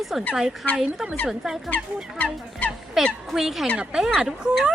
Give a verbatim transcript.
ไม่สนใจใครไม่ต้องไปสนใจคำพูดใครเป็ดคุยแข่งกับเป้อะทุกคน